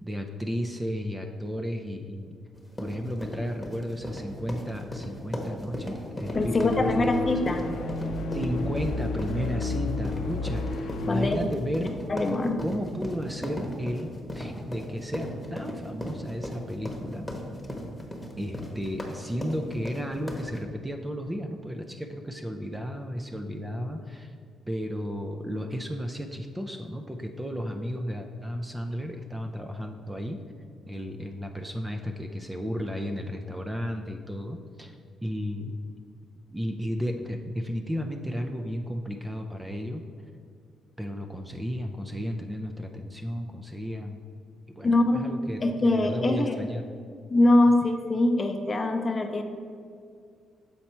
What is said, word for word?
de actrices y actores y, y, por ejemplo, me trae a recuerdo esas cincuenta, cincuenta noches. Eh, cincuenta primeras citas. cincuenta primeras citas, mucha manera de ver cómo pudo hacer él de, de que sea tan famosa esa película, este, siendo que era algo que se repetía todos los días, ¿no? Porque la chica creo que se olvidaba y se olvidaba, pero lo, eso lo hacía chistoso, ¿no? Porque todos los amigos de Adam Sandler estaban trabajando ahí, el, el, la persona esta que, que se burla ahí en el restaurante y todo, y, y, y de, de, definitivamente era algo bien complicado para ellos, pero lo conseguían, conseguían tener nuestra atención, conseguían, y bueno, no, es algo que, es que no voy a extrañar. No, sí, sí, este Adam Sandler tiene